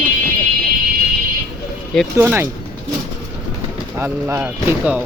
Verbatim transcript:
একটুও নাই? আল্লাহ, কি কও?